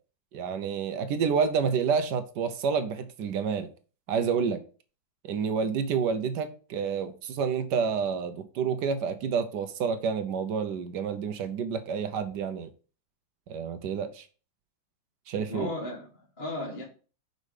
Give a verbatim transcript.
يعني اكيد الوالده ما تقلقش هتتوصلك بحته الجمال. عايز اقول لك ان والدتي ووالدتك آه، خصوصا ان انت دكتور وكده، فاكيد هتوصلك يعني بموضوع الجمال دي، مش هتجيب لك اي حد يعني. آه، ما تقلقش. شايف ما هو ايه؟ اه